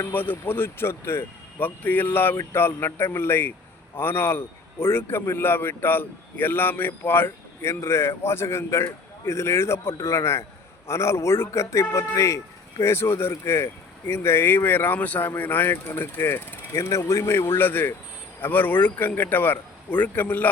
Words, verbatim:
என்பது பொது சொத்து. பக்தி இல்லாவிட்டால் நட்டமில்லை, ஆனால் ஒழுக்கம் இல்லாவிட்டால் எல்லாமே பாழ் என்ற வாசகங்கள் இதில் எழுதப்பட்டுள்ளன. ஆனால் ஒழுக்கத்தை பற்றி பேசுவதற்கு இந்த ஈவே ராமசாமி நாயக்கனுக்கு என்ன உரிமை உள்ளது? அவர் ஒழுக்கம் கெட்டவர், ஒழுக்கமில்லா